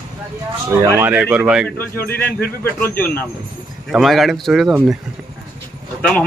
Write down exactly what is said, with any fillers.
तो हमारे एक और भाई पेट्रोल छोड़ी रहे फिर भी पेट्रोल छोड़ना। हमारी गाड़ी में छोड़ी तो हमने